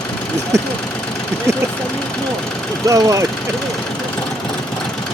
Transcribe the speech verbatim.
Давай.